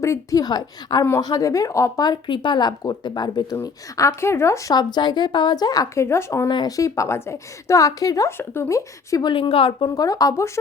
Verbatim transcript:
বৃদ্ধি হয় আর মহাদেবের অপার কৃপা লাভ করতে পারবে তুমি। আখের রস সব জায়গায় পাওয়া যায়, আখের রস অনায়াসেই পাওয়া যায়। তো আখের রস তুমি শিবলিঙ্গে অর্পণ করো। অবশ্যই